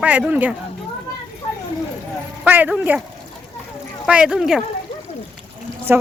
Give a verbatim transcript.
पाय धुवून घ्या, पाय धुवून घ्या, पाय धुवून घ्या.